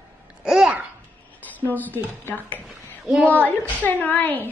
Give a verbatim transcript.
Yeah. Smells like duck. Yeah. Wow, it looks so nice.